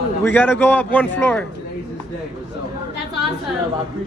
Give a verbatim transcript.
We gotta go up one floor. That's awesome.